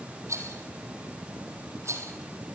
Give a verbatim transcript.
(no speech)